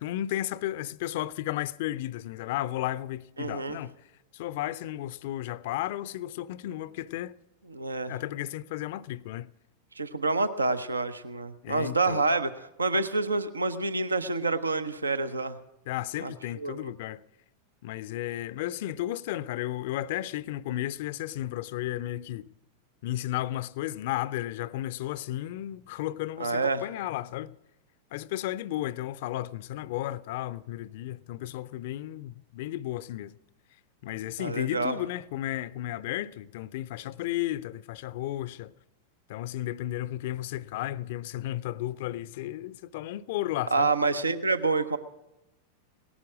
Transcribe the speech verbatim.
Então não tem essa, pe- esse pessoal que fica mais perdido, assim, sabe? Ah, vou lá e vou ver o que que dá. Não. Uhum. A pessoa vai, se não gostou, já para, ou se gostou, continua, porque até, até É. porque você tem que fazer a matrícula, né? Tinha que cobrar uma taxa, eu acho, mano. É, Nossa, dá então. raiva. Uma vez fez umas, umas meninas achando que era colônia de férias lá. Ah, sempre tem, em todo lugar. Mas é. Mas assim, eu tô gostando, cara. Eu, eu até achei que no começo ia ser assim, o professor ia meio que me ensinar algumas coisas. Nada, ele já começou assim, colocando Ah, você pra apanhar é? lá, sabe? Mas o pessoal é de boa, então eu falo, ó, tô começando agora, tal, meu primeiro dia. Então o pessoal foi bem, bem de boa assim mesmo. Mas é Ah, assim, tem de tudo, né? legal. Como é, como é aberto, então tem faixa preta, tem faixa roxa. Então, assim, dependendo com quem você cai, com quem você monta a dupla ali, você, você toma um couro lá, sabe? Ah, mas sempre é bom ir com